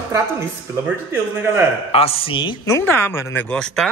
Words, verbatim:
Trato nisso, pelo amor de Deus, né, galera? Assim não dá, mano. O negócio tá